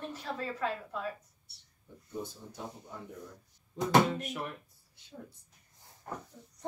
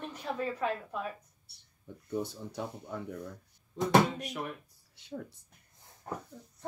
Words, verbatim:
And cover your private parts. What goes on top of underwear? Mm-hmm. Shorts. Shorts.